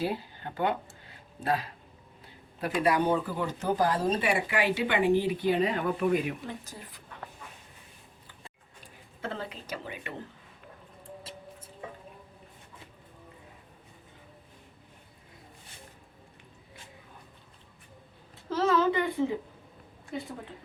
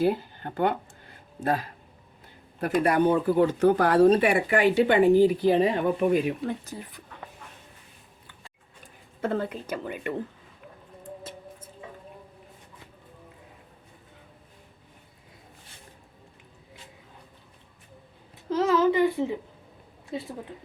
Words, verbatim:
അപ്പോൾ ഇതാ ഇപ്പോൾ ഫിദാമോൾക്ക് കൊടുത്തു. പാതുവിന് തിരക്കായിട്ട് പിണങ്ങിയിരിക്കുകയാണ്. അപ്പോൾ ഇപ്പോൾ വരും. അപ്പോൾ നമ്മൾ കഴിക്കാൻ പോകട്ടോ. ടേസ്റ്റ് ഉണ്ട്, ഇഷ്ടപ്പെട്ടു.